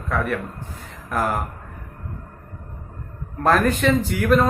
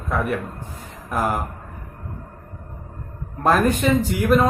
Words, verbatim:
കാര്യം. മനുഷ്യൻ ജീവനോട്